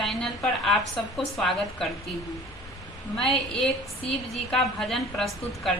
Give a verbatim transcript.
Channel पर आप सबको स्वागत करती हूँ। मैं एक शिव जी का भजन प्रस्तुत कर